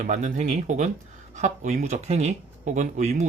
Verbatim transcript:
맞는 행위 혹은 합의무적 행위 혹은 의무